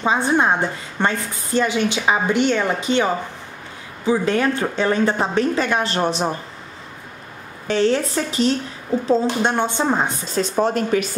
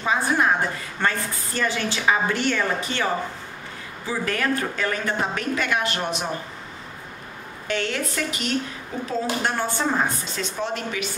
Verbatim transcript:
quase nada. Mas se a gente abrir ela aqui, ó, por dentro, ela ainda tá bem pegajosa, ó. É esse aqui o ponto da nossa massa. Vocês podem perceber